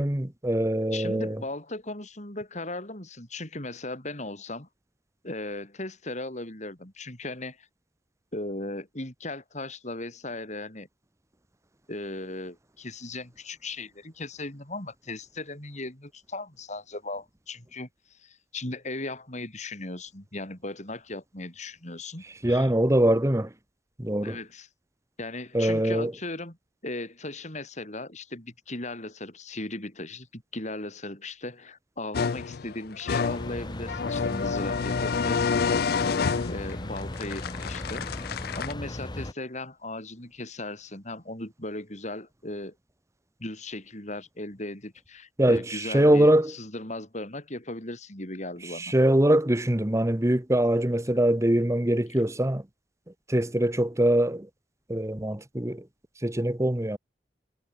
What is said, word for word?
Şimdi Ee, balta konusunda kararlı mısın? Çünkü mesela ben olsam e, testere alabilirdim. Çünkü hani e, ilkel taşla vesaire hani e, keseceğim küçük şeyleri kesebilirim ama testerenin yerini tutar mı sence balta? Çünkü şimdi ev yapmayı düşünüyorsun. Yani barınak yapmayı düşünüyorsun. Yani o da var değil mi? Doğru. Evet. Yani çünkü Ee, atıyorum e, taşı mesela işte bitkilerle sarıp sivri bir taşı bitkilerle sarıp işte avlamak istediğin bir şey avlayabilirsin. İşte mızrak yapabilirsin. E, balta yerine işte. Ama mesela testereyle hem ağacını kesersin hem onu böyle güzel e, düz şekiller elde edip e, Ya şey güzel bir olarak sızdırmaz barınak yapabilirsin gibi geldi bana. şey olarak düşündüm. Hani büyük bir ağacı mesela devirmem gerekiyorsa testere çok daha e, mantıklı bir seçenek olmuyor.